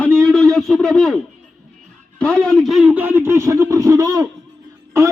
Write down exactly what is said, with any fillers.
అని యేసు ప్రభు కాలానికి యుగానికి సగపురుషుడు